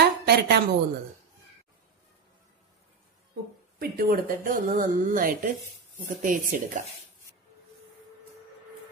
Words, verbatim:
പുരട്ടാൻ പോകുന്നത്. ഉപ്പിട്ട് കൊടുത്തിട്ട് ഒന്ന് നന്നായിട്ട് നമുക്ക് തേച്ചെടുക്കാം.